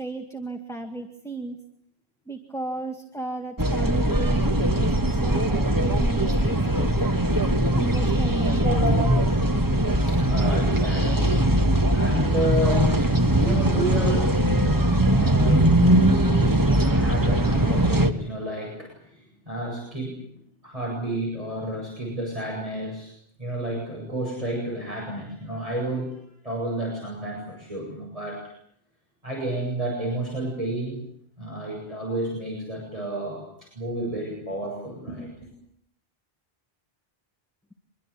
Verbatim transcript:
straight to my favorite scenes because uh, that anything it feels like a very specific emotional memory. You know, like uh, skip heartbeat or uh, skip the sadness, you know, like uh, go straight to the happiness. You know, I would toggle that sometimes for sure, you know, but again that emotional pain, uh, it always makes that uh, movie very powerful, right?